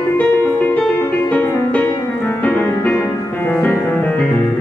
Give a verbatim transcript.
(no speech)